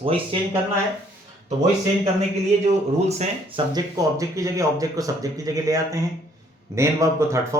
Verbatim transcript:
voice change करना है तो वॉइस चेंज करने के लिए जो रूल्स हैं, सब्जेक्ट को ऑब्जेक्ट की जगह, ऑब्जेक्ट को सब्जेक्ट की जगह ले आते हैं, मेन वर्ब को थर्ड फॉर्म